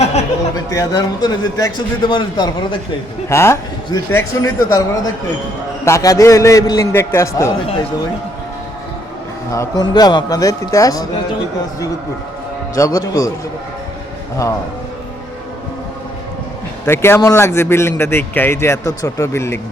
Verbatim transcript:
হ্যাঁ যদি ট্যাক্সও নিত তারপরে দেখতে টাকা দিয়ে হইলো এই বিল্ডিং দেখতে আসতো। হ্যাঁ কোন গ্রাম আপনাদের? তিতাস জগৎপুর। জগৎপুর হ্যাঁ। তা কেমন লাগছে বিল্ডিংটা দেখা? এই যে এত ছোট বিল্ডিং।